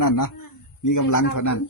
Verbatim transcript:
นั่นเนาะมีกำลังเท่านั้น